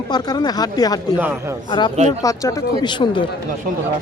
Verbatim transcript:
পার কারণে হাড্ডি হাড্ডি আর আপনার বাচ্চাটা খুবই সুন্দর সুন্দর